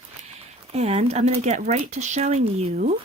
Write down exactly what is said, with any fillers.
And I'm going to get right to showing you